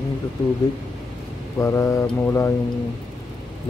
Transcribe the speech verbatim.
Ito tubig para mawala yung